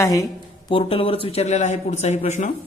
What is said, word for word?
आहे पोर्टलवरच विचारलेला आहे पुढचाही प्रश्न.